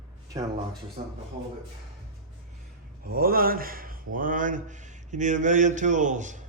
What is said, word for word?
Channel locks or something to hold it. Hold on. One. You need a million tools.